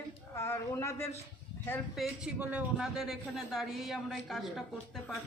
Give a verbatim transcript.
আর ওনাদের হেল্প পেয়েছি বলে ওনাদের এখানে দাঁড়িয়েই আমরা এই কাজটা করতে পারছি।